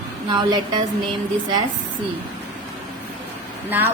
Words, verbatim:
Now let us name this as C. Now